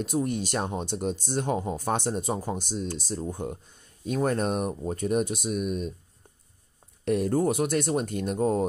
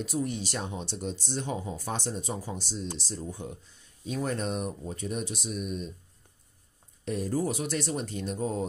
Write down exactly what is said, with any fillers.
注意一下哈，这个之后哈发生的状况是是如何？因为呢，我觉得就是，诶，如果说这次问题能够